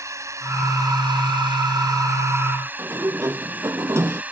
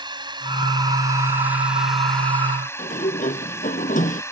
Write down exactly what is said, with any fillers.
(no speech)